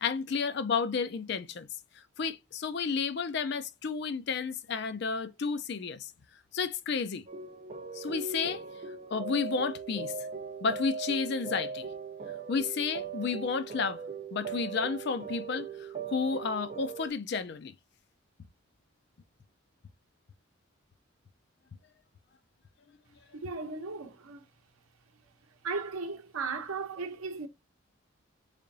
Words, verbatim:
and clear about their intentions. We, so we label them as too intense and uh, too serious. So it's crazy. So we say uh, we want peace, but we chase anxiety. We say we want love, but we run from people who uh, offer it genuinely. Yeah, you know, uh, I think part of it is